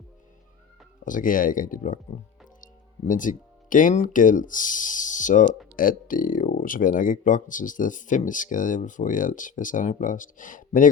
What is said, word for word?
Og så kan jeg ikke rigtig blokke den. Men til gengæld, så er det jo, så vil jeg nok ikke blokke den, så det er stadig fem i skade, jeg vil få i alt, hvis jeg er Blast. Men jeg